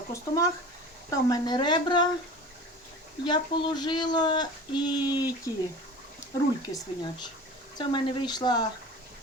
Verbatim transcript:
Костомах, там в мене ребра я положила і ті рульки свинячі. Це в мене вийшла